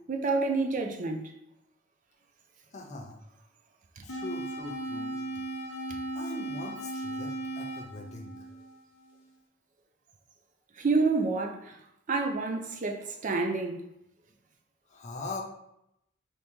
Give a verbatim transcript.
without any judgment. Haha, true, so true. I once slept at a wedding. You know what? I once slept standing. Huh?